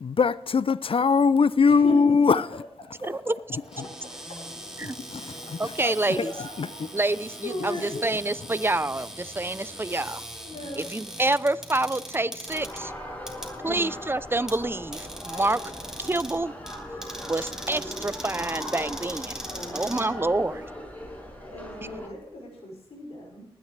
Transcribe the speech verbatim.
Back to the tower with you. Okay, ladies. Ladies, you, I'm just saying this for y'all. I'm just saying this for y'all. If you ever follow Take Six, please trust and believe Mark Kibble was extra fine back then. Oh, my Lord.